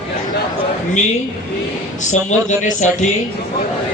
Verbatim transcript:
मी संवर्धनेसाठी